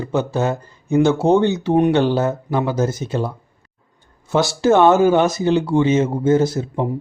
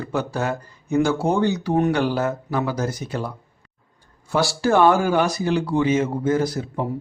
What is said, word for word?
சிற்பத்தை இந்த கோவில் தூண்களில் நம்ம தரிசிக்கலாம். ஃபஸ்ட்டு ஆறு ராசிகளுக்கு உரிய குபேர சிற்பம்